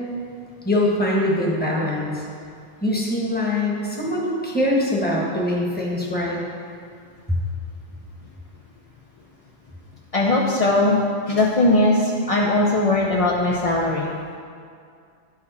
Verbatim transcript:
You'll find a good balance. You seem like someone who cares about doing things right. I hope so. The thing is, I'm also worried about my salary.